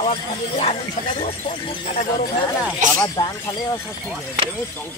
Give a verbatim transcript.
আবার দান খালি